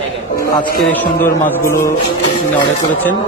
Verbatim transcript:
আজকের এই সুন্দর মাছগুলো তিনি অর্ডার করেছেন।